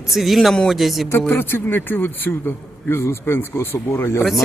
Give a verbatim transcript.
В цивільному одязі були. Та працівники відсюди, із Успенського собору, я знаю.